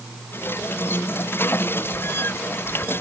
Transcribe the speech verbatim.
(no speech)